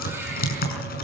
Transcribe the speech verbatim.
(no speech)